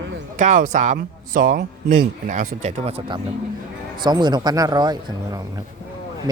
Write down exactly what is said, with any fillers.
เก้าสามสองหนึ่งนะเอาสนใจที่มาสอบถามครับสองหมื่นหกพันห้าร้อยสำหรับน้องครับ